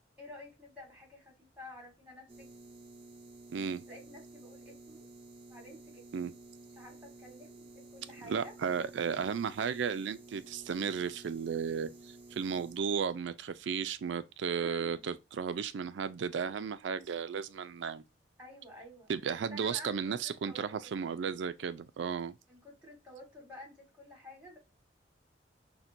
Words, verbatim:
ايه رأيك نبدأ بحاجة خفيفة؟ عرفينا نفسك. امم لقيت نفسي بقول اسمي بعدين سكت، امم مش عارفة اتكلم، نسيت كل لا، حاجة. آه، اهم حاجة اللي انت تستمر في ال- في الموضوع، ما تخافيش، ما ت- تترهبيش من حد، ده اهم حاجة لازم ايوه ايوه، تبقى بس حد انا بقى واثقة من من كتر نفسك وانت رايحة التوتر في مقابلات زي كده. اه. من كتر التوتر بقى نسيت كل حاجة.